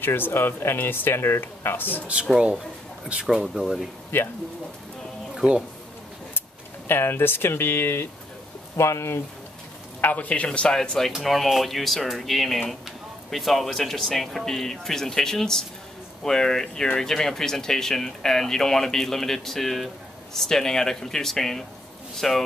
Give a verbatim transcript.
features of any standard mouse. Scroll, scrollability. Yeah. Cool. And this can be one application besides like normal use or gaming we thought was interesting could be presentations, where you're giving a presentation and you don't want to be limited to standing at a computer screen. So